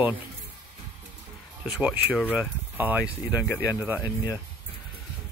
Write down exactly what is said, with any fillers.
on. Just watch your uh, eyes, that you don't get the end of that in your